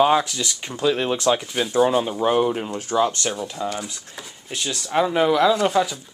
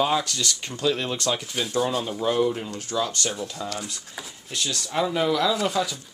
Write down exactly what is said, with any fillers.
box just completely looks like it's been thrown on the road and was dropped several times. It's just, I don't know, I don't know if I,